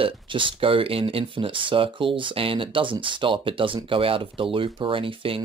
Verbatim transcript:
just go in infinite circles, and it doesn't stop, it doesn't go out of the loop or anything.